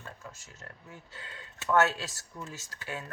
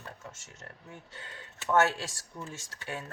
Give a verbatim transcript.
დაკავშირებით. აი ეს გულისკენ